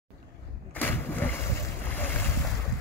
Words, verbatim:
(no speech)